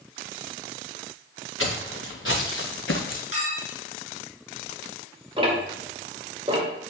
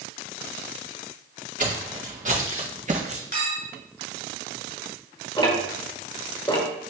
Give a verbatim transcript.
(no speech)